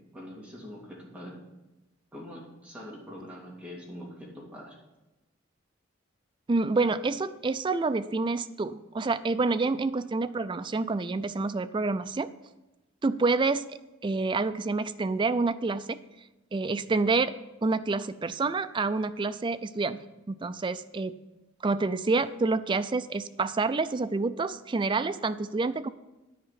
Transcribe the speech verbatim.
Cuando dices un objeto padre, ¿cómo sabe el programa que es un objeto padre? Mm, Bueno, eso, eso lo defines tú. O sea, eh, bueno, ya en, en cuestión de programación, cuando ya empecemos a ver programación, tú puedes, eh, algo que se llama extender una clase, eh, extender una clase persona a una clase estudiante. Entonces, eh, como te decía, tú lo que haces es pasarle estos atributos generales, tanto estudiante como